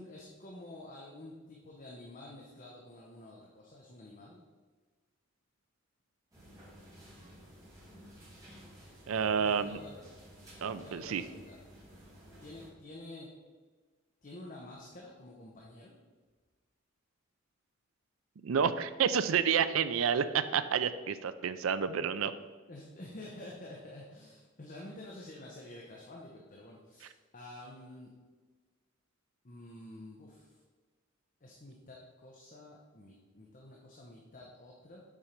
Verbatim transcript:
¿Es como algún tipo de animal mezclado con alguna otra cosa? ¿Es un animal? Uh, oh, sí. ¿Tiene, tiene, ¿Tiene una máscara como compañero? No, eso sería genial. Ya que estás pensando, pero no. Realmente no sé si es una serie de Crash Bandicoot, pero bueno. Um, mm, uf. Es mitad cosa, mi, mitad una cosa, mitad otra.